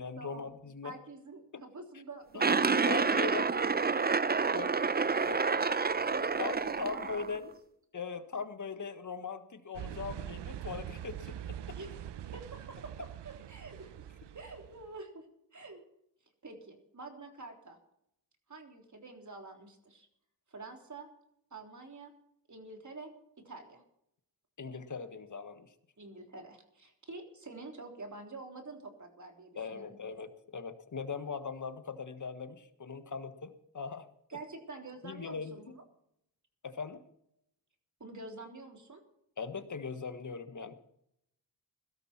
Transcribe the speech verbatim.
Yani tamam. Romantizmle. Herkesin kafasında tam, tam böyle e, tam böyle romantik olacağım gibi tuvalete geçiyor. Peki, Magna Carta hangi ülkede imzalanmıştır? Fransa, Almanya, İngiltere, İtalya. İngiltere'de imzalanmıştır. İngiltere. Ki senin çok yabancı olmadığın topraklar diye düşünüyorum. Evet, evet, evet. Neden bu adamlar bu kadar ilerlemiş? Bunun kanıtı. Aha. Gerçekten gözlemliyor musun bunu? Efendim? Bunu gözlemliyor musun? Elbette gözlemliyorum yani.